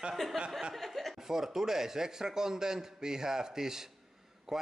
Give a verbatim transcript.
For today's extra content, we have this